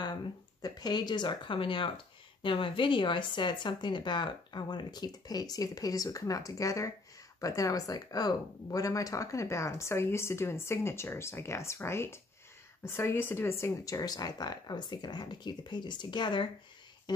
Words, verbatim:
um, the pages are coming out. Now in my video I said something about I wanted to keep the page, see if the pages would come out together. But then I was like, oh, what am I talking about? I'm so used to doing signatures, I guess, right? I'm so used to doing signatures, I thought, I was thinking I had to keep the pages together. And